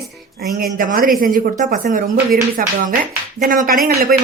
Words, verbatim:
நீங்கள் இந்த மாதிரி செஞ்சு கொடுத்தா பசங்க ரொம்ப விரும்பி சாப்பிடுவாங்க. இதை நம்ம கடைகளில் போய்